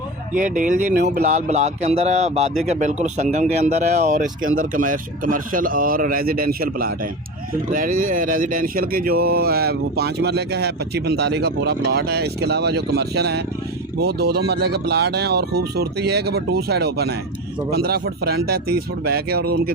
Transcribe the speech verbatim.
ये DLG new Bilal block के अंदर है, आबादी के बिल्कुल संगम के अंदर है और इसके अंदर कमर्शियल और रेजिडेंशियल प्लाट हैं। रेजिडेंशियल की जो है वो पाँच मरले का है, पच्चीस पैंतालीस का पूरा प्लाट है। इसके अलावा जो कमर्शियल हैं वो दो दो मरले के प्लाट हैं और खूबसूरती ये है कि वो टू साइड ओपन है, पंद्रह फुट फ्रंट है, तीस फुट बैक है और उनकी